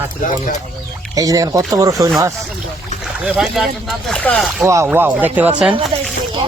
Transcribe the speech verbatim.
এই যে দেখেন কত বড় শৈল মাছ, ওয়াও ওয়াও দেখতে পাচ্ছেন